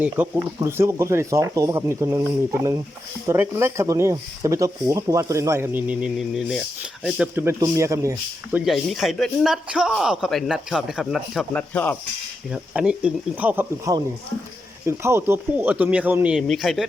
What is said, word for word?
นี่ก็กูซื้อว่ากบตัวนี้สองตัวมั้งครับนี่ตัวนึงนี่ตัวนึงตัวเล็กๆครับตัวนี้จะเป็นตัวผู้ครับผู้ว่าตัวน้อยครับนี่นี่นี่นี่เนี่ยอันนี้จะเป็นตัวเมียครับนี่ตัวใหญ่มีไข่ด้วยนัดชอบครับไอ้นัดชอบนะครับนัดชอบนัดชอบนี่ครับอันนี้อึ่งอึ่งเผาครับอึ่งเผานี่อึ่งเผาตัวผู้เออตัวเมียครับนี่มีไข่ด้วย